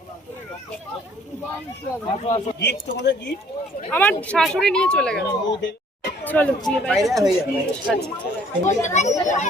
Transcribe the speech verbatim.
আমার শাশুড়ি নিয়ে চলে গেছে। চলো